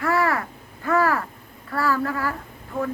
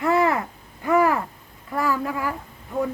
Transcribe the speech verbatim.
ผ้าผ้าคลามนะคะทน